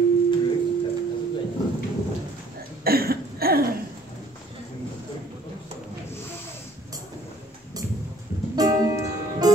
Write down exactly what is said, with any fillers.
(no speech)